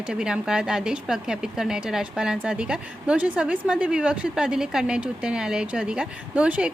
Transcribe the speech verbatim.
विराम काळात आदेश प्रख्यापित करण्याचा राज्यपालांचा अधिकार, दोनशे सव्वीस मध्ये विवक्षित प्राधिलेख काढण्याचे उच्च न्यायालयाचे अधिकार, दोनशे